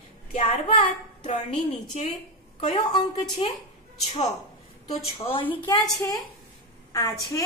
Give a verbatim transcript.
ત્યારબાદ ત્રણ ની નીચે કયો અંક છે? છ. તો છ અહીં ક્યાં છે? આ છે